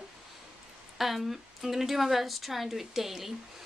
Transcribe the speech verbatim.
Um, I'm going to do my best to try and do it daily.